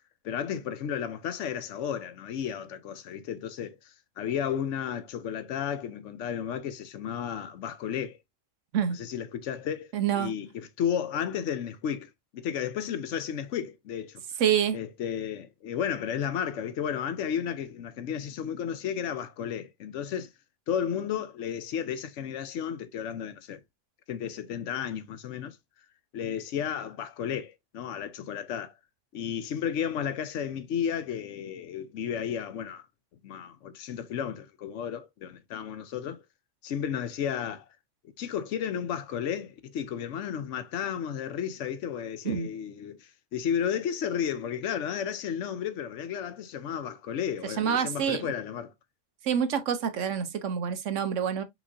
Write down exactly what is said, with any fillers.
Pero antes, por ejemplo, la mostaza era sabora, no había otra cosa, ¿viste? Entonces había una chocolatada que me contaba mi mamá que se llamaba Bascolé. No sé si la escuchaste. No. Y que estuvo antes del Nesquik. Viste que después se le empezó a decir Nesquik, de hecho. Sí. Este, y bueno, pero es la marca, ¿viste? Bueno, antes había una que en Argentina se hizo muy conocida que era Bascolé. Entonces, todo el mundo le decía de esa generación, te estoy hablando de, no sé, gente de setenta años más o menos, le decía Bascolé, ¿no? A la chocolatada. Y siempre que íbamos a la casa de mi tía, que vive ahí a, bueno, a ochocientos kilómetros en Comodoro, de donde estábamos nosotros, siempre nos decía... Chicos, ¿quieren un Bascolé? ¿Viste? Y con mi hermano nos matábamos de risa, ¿viste? Porque decía, y, decía, pero ¿de qué se ríen? Porque claro, no da gracia el nombre, pero en realidad, claro, antes se llamaba Bascolé. Se bueno, llamaba así. Sí, muchas cosas quedaron así como con ese nombre. Bueno,